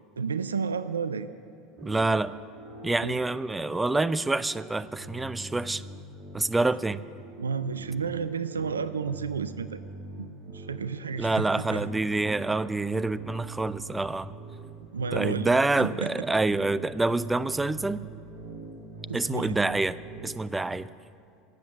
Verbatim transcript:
البني سما الارض ده ولا ايه؟ لا لا، يعني م- والله مش وحشة، تخمينة مش وحشة، بس جرب تاني. ما مش في دماغي البني سما الارض ونصيبه واسمتك. مش فاكر، مفيش حاجه لا لا كده. خلاص، دي دي اه دي هربت منك خالص، اه اه. ما انا طيب بقول لك. ده ب... ايوه ايوه، ده ده بص، ده مسلسل اسمه الداعية، اسمه الداعية.